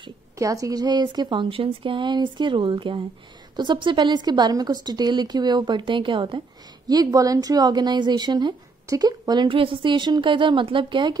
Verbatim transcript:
क्या चीज़ है, इसके फंक्शंस क्या हैं, इसके रोल क्या है। तो सबसे पहले इसके बारे में कुछ डिटेल लिखी हुई है, वो पढ़ते हैं क्या होता है। ये एक वॉलंटरी ऑर्गेनाइजेशन है, ठीक है। वॉलंटरी एसोसिएशन का इधर मतलब क्या है कि